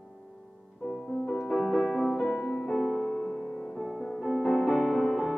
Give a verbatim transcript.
(no speech)